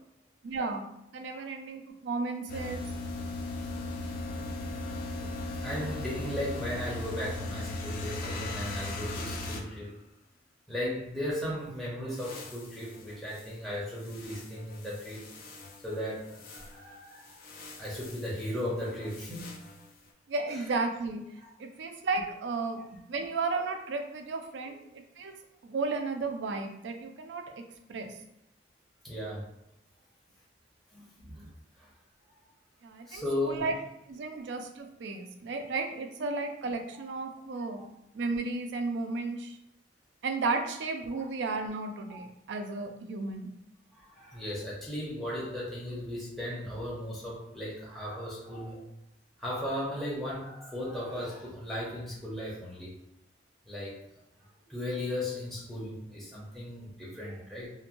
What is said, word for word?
Yeah, the never ending performances. I'm thinking like when I'll go back to my school days again and I'll go to school trip. Like there are some memories of school trip which I think I also do these things in the trip so that I should be the hero of the trip. Yeah, exactly. It feels like uh, when you are on a trip with your friend, it feels whole another vibe that you cannot express. Yeah. Yeah, I think school life So isn't just a phase, like right? It's a like collection of uh, memories and moments, and that shaped who we are now today as a human. yes, actually, what is the thing is we spend our most of like half our school, half our like one fourth of our school life in school life only. Like twelve years in school is something different, right?